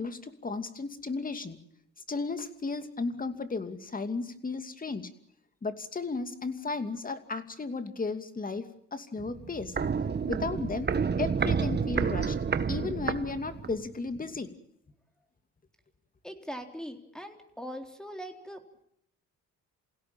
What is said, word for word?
used to constant stimulation. Stillness feels uncomfortable, silence feels strange. But stillness and silence are actually what gives life a slower pace. Without them, everything feels rushed, even when we are not physically busy. Exactly. And also, like, uh,